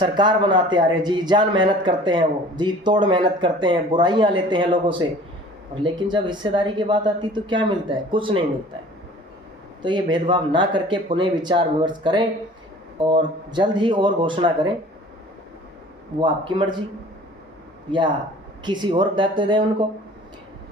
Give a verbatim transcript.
सरकार बनाते आ रहे हैं, जी जान मेहनत करते हैं, वो जी तोड़ मेहनत करते हैं, बुराइयां लेते हैं लोगों से, और लेकिन जब हिस्सेदारी की बात आती तो क्या मिलता है? कुछ नहीं मिलता है। तो ये भेदभाव ना करके पुनः विचार विमर्श करें और जल्द ही और घोषणा करें, वो आपकी मर्जी, या किसी और दायित्व दें उनको।